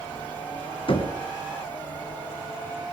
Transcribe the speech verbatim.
(no speech)